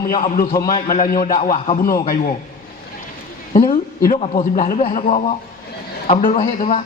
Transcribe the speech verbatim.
Yang Abdul Somad malahnya dakwah kabuno kayu. Ini ilok apa sebelah lebih nak awak. Abdul Wahid tu pak.